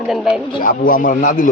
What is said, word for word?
আপু আমার না দিল